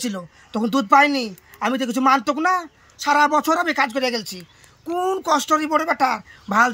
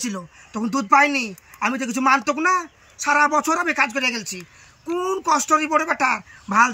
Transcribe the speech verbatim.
ছিল তখন দুধ পাইনি আমি তো কিছু মানতক না সারা বছর আমি কাজ করে গেছি কোন কষ্টরই পড়ে বেটা ভাল